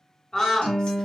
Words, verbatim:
Uh,